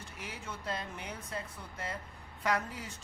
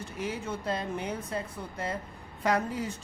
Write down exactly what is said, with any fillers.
as होता है, male sex होता है, फैमिली हिस्ट्री